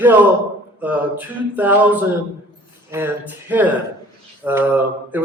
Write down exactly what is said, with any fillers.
Until uh, two thousand ten, uh, it